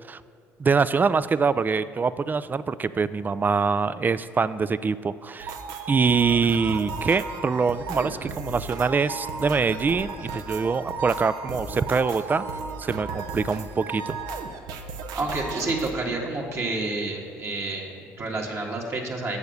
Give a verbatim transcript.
De Nacional más que nada, porque yo apoyo a Nacional porque pues mi mamá es fan de ese equipo. Y qué, pero lo único malo es que como Nacional es de Medellín y pues yo vivo por acá como cerca de Bogotá, se me complica un poquito. Aunque sí, tocaría como que eh, relacionar las fechas ahí